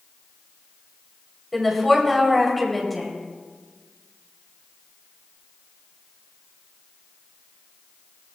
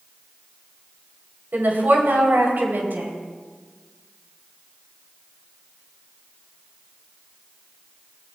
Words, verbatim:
In the fourth hour after midday.